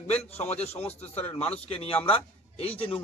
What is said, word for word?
সমাজের সমস্ত স্তরের মানুষকে নিয়ে আমরা এই যে